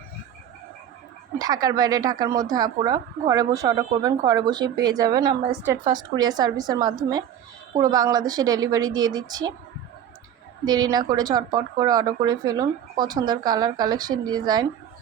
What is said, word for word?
ঢাকার বাইরে ঢাকার মধ্যে আপুরা ঘরে বসে অর্ডার করবেন, ঘরে বসেই পেয়ে যাবেন। আমরা স্টেট ফাস্ট কুরিয়ার সার্ভিসের মাধ্যমে পুরো বাংলাদেশে ডেলিভারি দিয়ে দিচ্ছি। দেরি না করে ঝটপট করে অর্ডার করে ফেলুন। পছন্দের কালার, কালেকশন, ডিজাইন